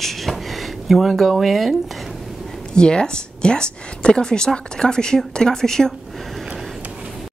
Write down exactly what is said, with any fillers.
You want to go in? Yes? Yes? Take off your sock. Take off your shoe. Take off your shoe.